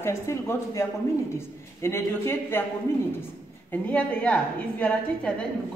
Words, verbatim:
can still go to their communities and educate their communities. And here they are. If you are a teacher, then you